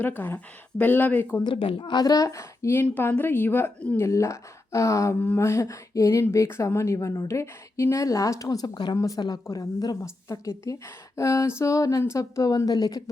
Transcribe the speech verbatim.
ಅಂದರೆ ಖಾರ, ಬೆಲ್ಲ ಬೇಕು ಅಂದರೆ ಬೆಲ್ಲ. ಆದ್ರೆ ಏನಪ್ಪ ಅಂದ್ರೆ ಇವ ಎಲ್ಲ ಮ ಏನೇನು ಬೇಕು ಸಾಮಾನು ಇವ ನೋಡಿರಿ. ಇನ್ನು ಲಾಸ್ಟ್ಗೆ ಒಂದು ಸ್ವಲ್ಪ ಗರಂ ಮಸಾಲ ಹಾಕೋರಿ, ಅಂದ್ರೆ ಮಸ್ತ್ ಆಕೈತಿ. ಸೊ ನಾನು ಸ್ವಲ್ಪ ಒಂದು ಲೆಕ್ಕಕ್ಕೆ